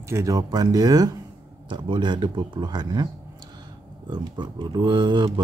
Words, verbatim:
Okey, jawapan dia tak boleh ada perpuluhan ya. empat puluh dua